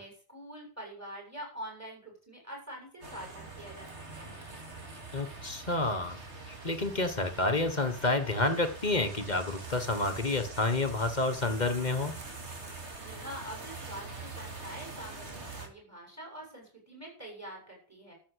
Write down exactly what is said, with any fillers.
School, परिवार या online groups में आसानी से साझा किया जा सकता है। अच्छा, लेकिन क्या सरकारें या संस्थाएं ध्यान रखती हैं कि जागरूकता सामग्री स्थानीय भाषा और संदर्भ में हो? जी हाँ, अब राष्ट्रीय संस्थाएं सामग्री स्थानीय भाषा और संस्कृति में तैयार करती है।